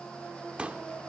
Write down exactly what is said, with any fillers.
(no speech)